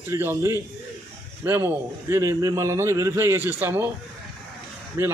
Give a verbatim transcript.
ఉంది. మేము దీన్ని మిమ్మల్ని అందరినీ వెరిఫై చేసి ఇస్తాము.